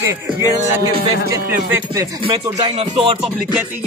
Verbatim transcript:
Getting like a vector, vector. मैं तो dinosaur public कहती